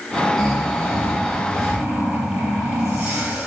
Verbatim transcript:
(no speech)